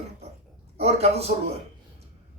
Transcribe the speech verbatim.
அவர் கதை சொல்லுவார்.